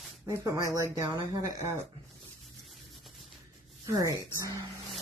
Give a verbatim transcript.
Let me put my leg down. I had it up. All right.